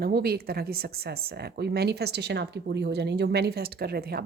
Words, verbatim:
ना, वो भी एक तरह की सक्सेस है। कोई मैनिफेस्टेशन आपकी पूरी हो जानी, जो मैनिफेस्ट कर रहे थे आप